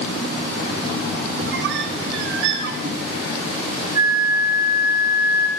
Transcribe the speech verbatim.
(no speech)